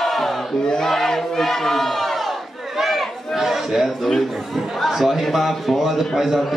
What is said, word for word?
Você é doido. Só rimar foda, faz a